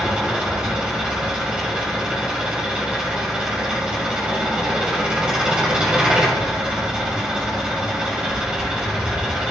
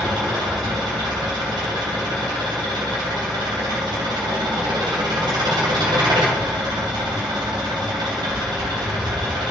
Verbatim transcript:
(no speech)